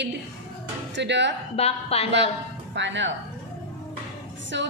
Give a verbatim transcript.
to the back panel. Back panel. So